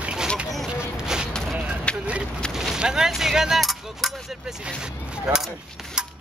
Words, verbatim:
Manuel, si gana, Goku va a ser presidente.